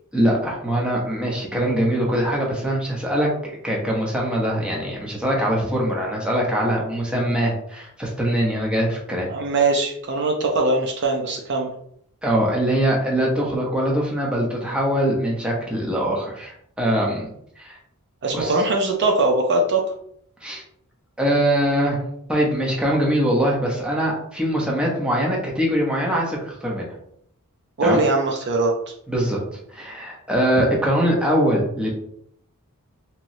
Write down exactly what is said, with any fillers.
لا، ما انا ماشي، كلام جميل وكل حاجه، بس انا مش هسالك ك... كمسمى ده، يعني مش هسالك على الفورمولا، انا هسالك على مسماه. فاستناني، انا جايلك في الكلام. ماشي، قانون الطاقة لأينشتاين، بس كمل. اه، اللي هي لا تخلق ولا تفنى، بل تتحول من شكل لاخر. أم اسمه قانون بص. حفظ الطاقة أو بقاء الطاقة. أه طيب ماشي، كلام جميل والله، بس انا في مسميات معينه، كاتيجوري معينه، عايزك تختار منها. قول لي تمام. يا عم اختيارات. بالظبط. أه القانون الاول